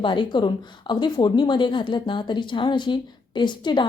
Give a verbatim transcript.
बारीक करून अगदी फोडणीमध्ये घातल्यात ना तरी छान अशी टेस्टी डाळ